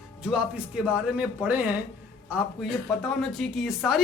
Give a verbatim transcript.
जो आप इसके बारे में पढ़े हैं, आपको ये पता होना चाहिए कि ये सारी